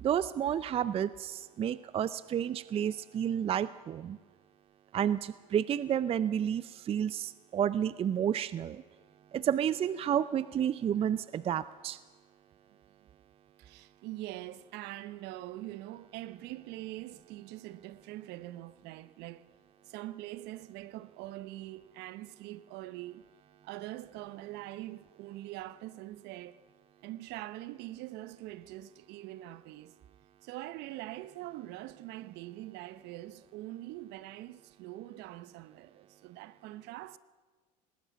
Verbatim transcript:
Those small habits make a strange place feel like home, and breaking them when we leave feels oddly emotional. It's amazing how quickly humans adapt. Yes, and uh, you know, every place teaches a different rhythm of life. Like some places wake up early and sleep early, others come alive only after sunset, and traveling teaches us to adjust even our pace. So I realize how rushed my daily life is only when I slow down somewhere else. So that contrast